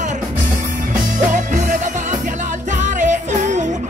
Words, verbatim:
Oppure davanti all'altare. Uh.